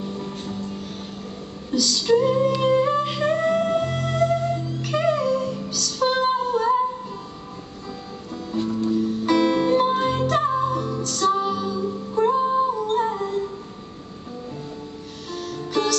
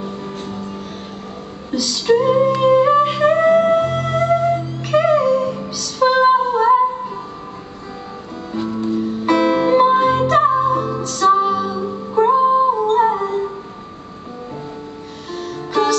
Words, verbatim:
The street ahead keeps flowing. My doubts are growing.